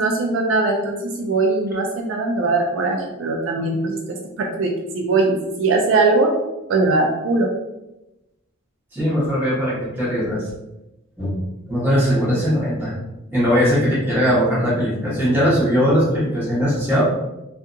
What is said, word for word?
no haciendo nada, entonces si voy y no hace nada me va a dar coraje, pero también pues está esta parte de que si voy y si hace algo, pues me va a dar culo. Sí, mejor veo para que te arriesgas. Mejor aseguras en renta. Y no vaya a ser que te quiera bajar la calificación. ¿Ya la subió las calificaciones asociadas?